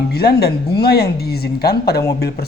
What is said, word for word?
dan bunga yang diizinkan pada mobil